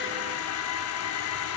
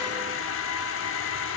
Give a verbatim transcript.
(no speech)